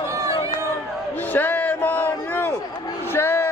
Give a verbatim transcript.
Shame on you! Shame!